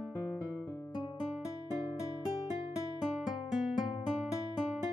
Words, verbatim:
(no speech)